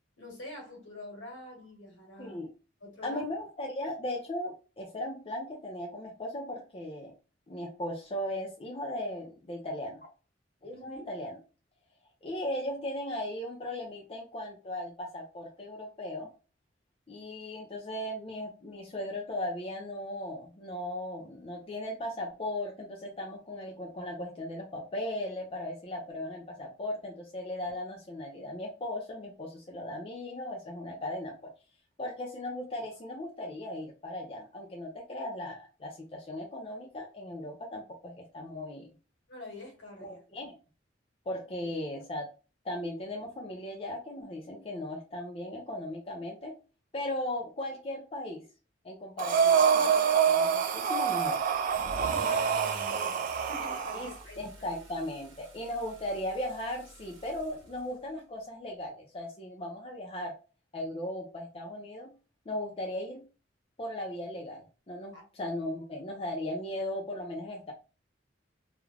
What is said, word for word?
No sé, a futuro ahorrar y viajar a Sí. otro A mí lado. me gustaría, de hecho, ese era un plan que tenía con mi esposo porque mi esposo es hijo de, de italiano. Ellos son Ujú. italianos. Y ellos tienen ahí un problemita en cuanto al pasaporte europeo. Y entonces mi, mi suegro todavía no, no, no tiene el pasaporte, entonces estamos con, el, con la cuestión de los papeles para ver si le aprueban el pasaporte, entonces él le da la nacionalidad a mi esposo, mi esposo se lo da a mi hijo, eso es una cadena, pues. Porque si nos gustaría, si nos gustaría ir para allá, aunque no te creas, la, la situación económica en Europa tampoco es que está muy, No, la vida es cara muy ya. bien, porque, o sea, también tenemos familia allá que nos dicen que no están bien económicamente, pero cualquier país en comparación con Europa es muchísimo mejor. Algo Y- diferente. Exactamente. Y nos gustaría viajar, sí, pero nos gustan las cosas legales. O sea, si vamos a viajar a Europa, a Estados Unidos, nos gustaría ir por la vía legal. No nos, o sea, no, nos daría miedo, por lo menos en esta.